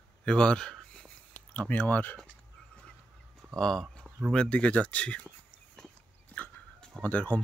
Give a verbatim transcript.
এবার আমি আমার রুমের দিকে যাচ্ছি, আমাদের হোম